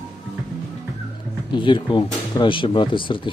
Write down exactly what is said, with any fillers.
Гірку краще брати сертифікат.